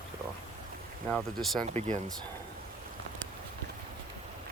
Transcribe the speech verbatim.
So now the descent begins.